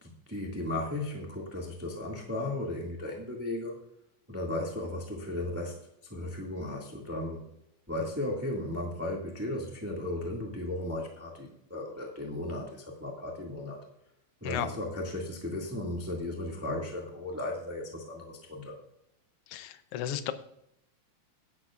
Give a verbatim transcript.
Die die mache ich und gucke, dass ich das anspare oder irgendwie dahin bewege. Und dann weißt du auch, was du für den Rest zur Verfügung hast. Und dann weißt du ja, okay, in meinem freien Budget, da sind vierhundert Euro drin, und die Woche mache ich Party. Oder den Monat, ich sag mal Party-Monat. Und dann ja. hast du auch kein schlechtes Gewissen und musst dann jedes Mal die Frage stellen, oh, leidet da jetzt was anderes drunter? Ja, das ist doch